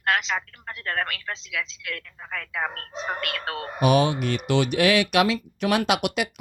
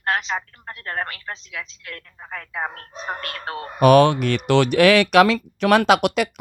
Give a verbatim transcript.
Eee, saat ini masih dalam investigasi dari tim terkait kami, seperti itu. Oh gitu, j eh, kami cuman takutnya